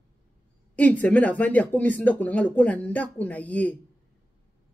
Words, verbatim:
Une semaine avant, il y a comme si on a le ndako na ye.